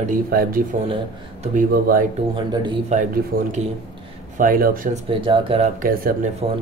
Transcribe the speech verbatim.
ई five G phone है तो Vivo Y two hundred ई five G phone की file options पे जाकर आप कैसे अपने फ़ोन